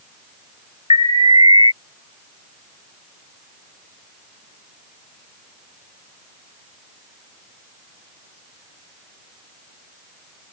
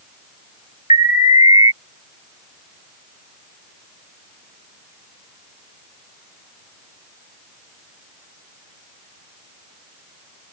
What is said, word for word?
(no speech)